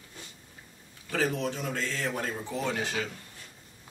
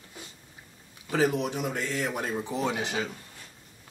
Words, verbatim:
Put that little joint over their head while they recording and shit.